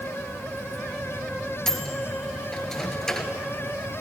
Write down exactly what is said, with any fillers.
(no speech)